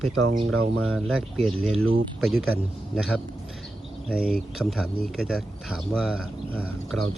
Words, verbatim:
ไม่ต้องเรามาแลกเปลี่ยนเรียนรู้ไปด้วยกันนะครับในคำถามนี้ก็จะถามว่าเรา